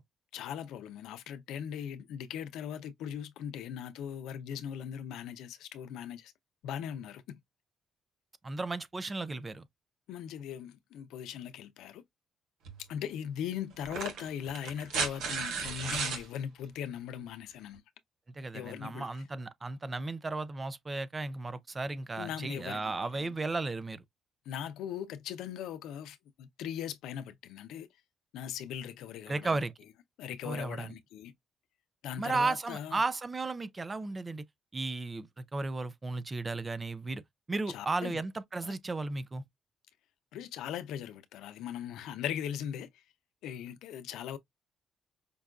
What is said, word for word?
చాలా ప్రాబ్లమ్ అయింది. After ten day decade తర్వాత ఇప్పుడు జూసుకుంటే నాతో వర్క్ జేసిన వాళ్ళందరూ మేనేజర్స్, స్టోర్ మేనేజర్స్ బానే ఉన్నారు. అందరూ మంచి పొజిషన్‌లోకెళ్ళిపోయారు. మంచిది పొజిషన్‌లోకెళ్ళిపోయారు. అంటే ఈ దీని తర్వాత ఇలా అయిన తర్వాత మాత్రం నేను ఎవరిని పూర్తిగా నమ్మడం మానేసాననమాట. అంతే కదండీ. ఎవరిని నమ్మ కూడా అంత న అంత నమ్మిన తర్వాత మోసపోయాక ఇంక మరొకసారి ఇంకా చెయ్యి నమ్మెవరిని ఆహ్, ఆ వైపు వెళ్ళలేరు మీరు. నాకు ఖచ్చితంగా ఒక ఫ్ మూడు ఇయర్స్ పైన పట్టింది. అంటే నా సిబిల్ రికవరీ రికవరీకి. కావడానికి, రికవరీ రికవరీ అవ్వడానికి. అవ్వడానికి. దాని మరి ఆ తర్వాత సమ ఆ సమయంలో మీకెలా ఉండేదండి? ఈ రికవరీ వాళ్ళు ఫోన్‌లు చేయడాలు గాని, వీరు మీరు చాలా ఆళ్ళు ఎంత ప్రెషర్ ఇచ్చేవాళ్ళు మీకు? చాలా ప్రెషర్ పెడతారు. అది మనం అందరికి తెలిసిందే. ఈ చాలా